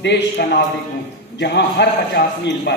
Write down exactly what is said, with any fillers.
देश का नागरिक हूँ, जहाँ हर पचास मील पर